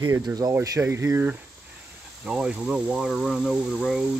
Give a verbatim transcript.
kids, there's always shade here. There's always a little water running over the road.